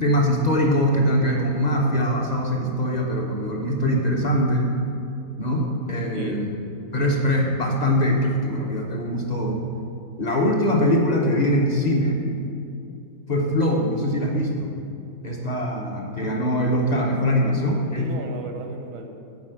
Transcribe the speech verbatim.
temas históricos que tengan que ver con mafia, basados en historia, pero con una historia interesante, ¿no? Eh, pero es, pero es bastante ecléctico, en realidad, me gustó. La última película que vi en el cine fue Flow, no sé si la has visto, esta que ganó el Oscar a Mejor Animación. No, la verdad que no la vi.